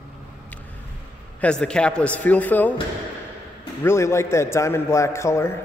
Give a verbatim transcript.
Has the capless fuel fill. Really like that diamond black color.